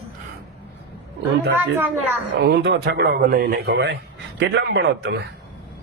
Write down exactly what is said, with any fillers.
ઊંધા ઊંધો છકડો બનાવી નાખો ભાઈ. કેટલામાં ભણો તમે?